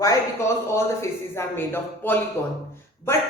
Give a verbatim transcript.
Why? Because all the faces are made of polygon. But